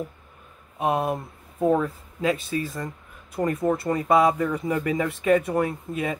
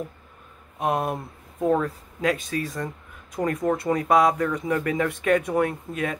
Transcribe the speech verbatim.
um, for next season, twenty-four twenty-five. There has no been no scheduling yet